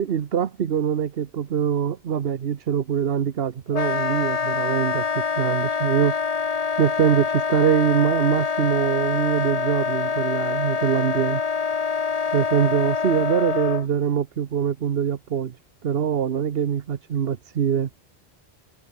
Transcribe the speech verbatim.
Il traffico non è che proprio, vabbè, io ce l'ho pure da indicato, però lì è veramente afflizione. Cioè io, nel senso, ci starei ma- massimo uno o due giorni in quella- in quell'ambiente. Nel senso, sì, è vero che lo useremo più come punto di appoggio, però non è che mi faccia impazzire.